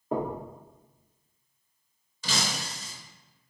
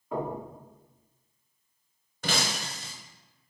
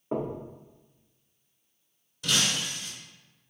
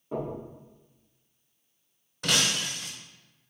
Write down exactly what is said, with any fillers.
(no speech)